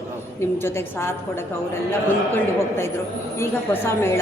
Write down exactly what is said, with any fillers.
ನಿಮ್ಮ ಜೊತೆಗೆ ಸಾಥ್ ಕೊಡೋಕೆ ಅವರೆಲ್ಲ ಹೊಂದ್ಕೊಂಡು ಹೋಗ್ತಾಯಿದ್ರು. ಈಗ ಹೊಸ ಮೇಳ